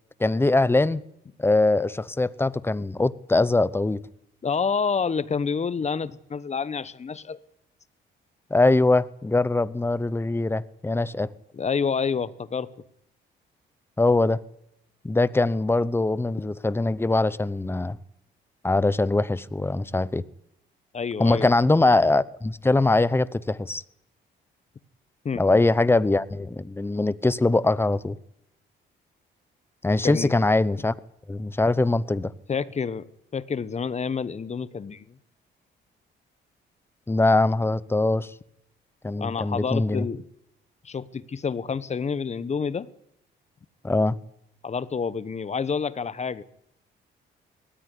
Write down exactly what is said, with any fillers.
كان ليه اعلان، آه، الشخصيه بتاعته كان قط ازرق طويل. اه، اللي كان بيقول انا تتنازل عني عشان نشأت. ايوه، جرب نار الغيره يا نشأت. ايوه ايوه افتكرته. هو ده. ده كان برضو امي مش بتخلينا نجيبه علشان آه، علشان وحش ومش عارف ايه. ايوه هما كان ايوه. عندهم آه، مشكله مع اي حاجه بتتلحس، هم. او اي حاجه يعني من, من الكيس لبقك على طول. يعني الشيبسي كان كان عادي، مش عارف مش عارف ايه المنطق ده. فاكر فاكر زمان ايام ما الاندومي كانت بجنيه. ده ما حضرتهاش. كان انا كان ب 2 حضرت جنيه ال... شفت الكيس ابو خمسة جنيه في الاندومي ده. اه. حضرته وهو بجنيه، وعايز اقول لك على حاجه.